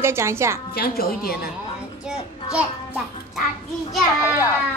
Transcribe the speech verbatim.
再讲一下，讲久一点了。就这样，打地架。